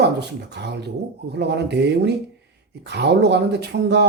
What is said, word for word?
안 좋습니다. 가을도 흘러가는 대운이 가을로 가는데 천간